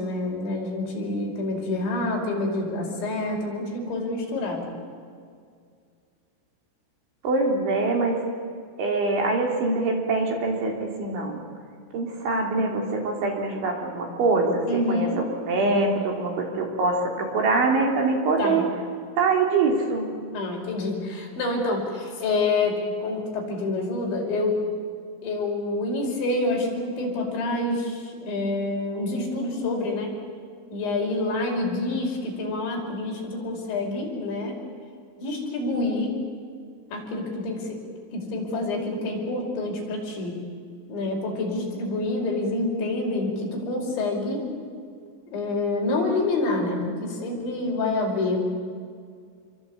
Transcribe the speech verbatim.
né? A gente tem medo de errar, tem medo de dar certo, um monte de coisa misturada. Pois é, mas é, aí assim, de repente eu pensei assim, não, quem sabe, né, você consegue me ajudar com alguma coisa? Você uhum. conhece algum método, alguma coisa que eu possa procurar, né, também poder tá. sair disso. Ah, entendi. Não, então, é, como tu tá pedindo ajuda, eu, eu iniciei, eu acho que um tempo atrás, é, uns estudos sobre, né, e aí lá ele diz que tem uma matriz que tu consegue, né, distribuir aquilo que tu tem que, ser, que tu tem que fazer, aquilo que é importante para ti, né? Porque distribuindo eles entendem que tu consegue é, não eliminar, né? Porque sempre vai haver